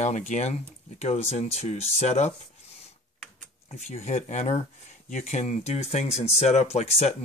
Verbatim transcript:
Down again, it goes into setup. If you hit enter, you can do things in setup like setting